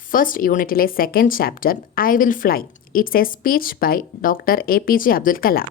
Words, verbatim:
First യൂണിറ്റിലെ second chapter I will fly. It's A speech by doctor A P J Abdul Kalam.